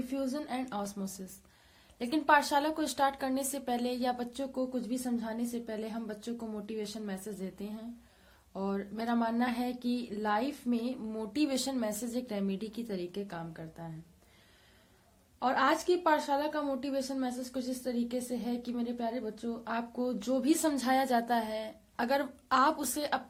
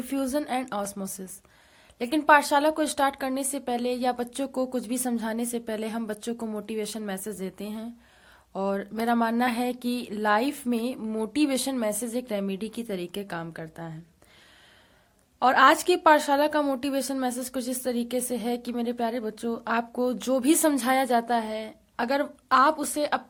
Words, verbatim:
Diffusion and osmosis. लेकिन पाठशाला को स्टार्ट करने से पहले या बच्चों को कुछ भी समझाने से पहले हम बच्चों को मोटिवेशन मैसेज देते हैं, और मेरा मानना है कि लाइफ में मोटिवेशन मैसेज एक रेमेडी की तरीके काम करता है। और आज की पाठशाला का मोटिवेशन मैसेज कुछ इस तरीके से है कि मेरे प्यारे बच्चों, आपको जो भी समझाया जाता है, अगर आप उसे